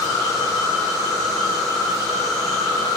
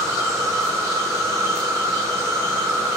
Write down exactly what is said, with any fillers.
(no speech)